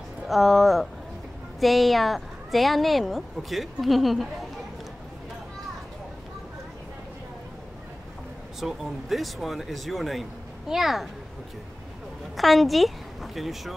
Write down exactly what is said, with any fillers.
Uh, their their name. Okay. So on this one is your name. Yeah. Okay. Kanji. Can you show?